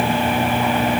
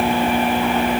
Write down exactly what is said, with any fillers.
(no speech)